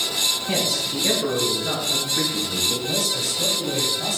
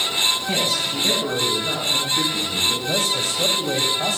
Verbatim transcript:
Hence, the emperor was not unfrequently the less to separate us